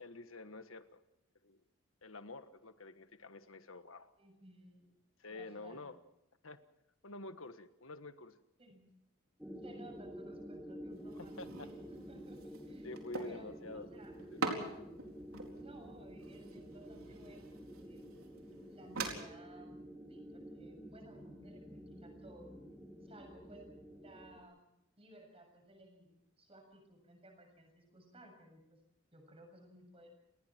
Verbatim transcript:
Él dice, no es cierto. El, el amor es lo que dignifica. A mí se me hizo, wow. Uh-huh. Sí, no, uno, uno muy cursi, uno es muy cursi. Sí, se nota tu respuesta. Sí, fui demasiado. O sea, no, es importante ver la unidad dentro que, bueno, de replicar todo, salvo pues la libertad pues, de elegir su actitud frente a cualquier circunstancia. Pues, yo creo que eso es muy poder